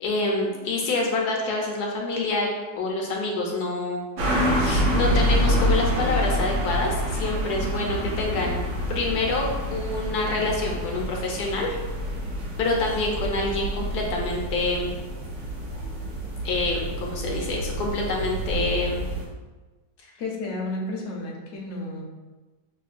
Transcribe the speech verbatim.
Em, y sí es verdad que a veces la familia o los amigos no, no tenemos como las palabras adecuadas. Siempre es bueno que tengan primero una relación con un profesional, pero también con alguien completamente, eh, ¿cómo se dice eso? Completamente, Que sea una persona que no.